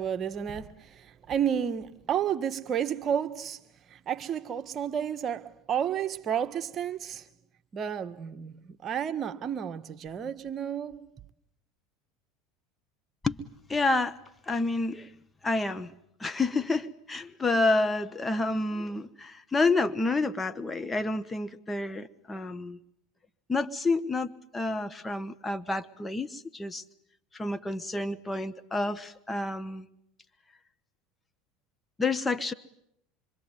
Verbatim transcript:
world, isn't it? I mean, all of these crazy cults, actually cults nowadays are always Protestants, but I'm not I'm not one to judge, you know. Yeah, I mean, I am, but um, not in a not in a bad way. I don't think they're um, not see, not uh, from a bad place, just from a concerned point of um, there's actually